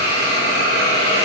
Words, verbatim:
(no speech)